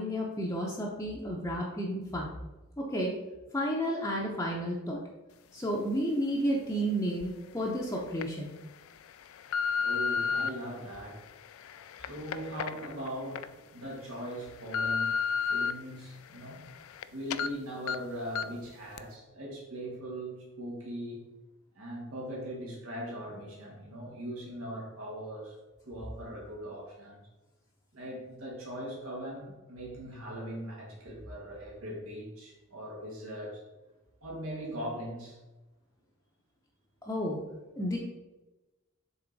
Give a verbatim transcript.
a philosophy wrapped in fun. Okay, final and final thought. So we need a team name for this operation. Oh, I love that. So how about the choice foreign films? You know, will be in our uh, beach hats. It's playful, spooky, and perfectly describes our mission. You know, using our powers to offer a good options. Like the choice coven making Halloween magical for every witch or wizards or maybe goblins. Oh, the